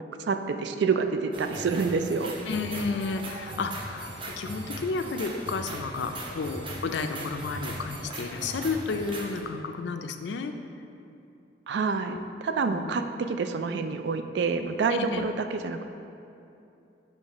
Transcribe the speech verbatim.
腐ってて汁が出てたりするんですよ。えー、あ基本的にやっぱりお母様がこうお台所周りを管理していらっしゃるというような感覚なんですね。はい。ただもう買ってきてその辺に置いて、もう台所ええだけじゃなく